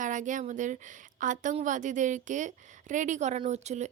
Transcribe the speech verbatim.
তার আগে আমাদের আতঙ্কবাদীদেরকে রেডি করানো হচ্ছিলো